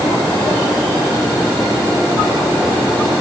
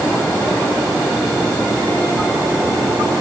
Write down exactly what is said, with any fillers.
(no speech)